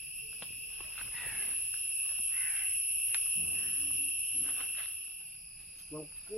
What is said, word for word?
Well,